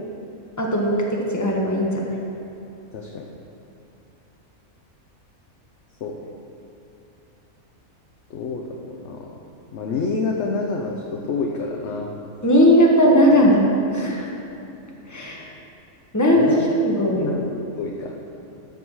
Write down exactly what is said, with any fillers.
あと目的地があればいいんじゃない？確かに。そう。どうだろうな。まあ新潟長野ちょっと遠いからな。新潟長野何時間？遠いか。